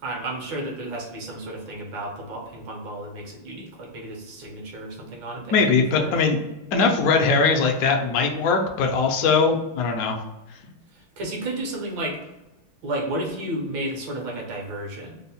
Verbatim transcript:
I'm, I'm sure that there has to be some sort of thing about the ball, ping pong ball that makes it unique. Like maybe there's a signature or something on it. Maybe, but I mean, enough red herrings like that might work, but also, I don't know. Because you could do something like, like what if you made it sort of like a diversion?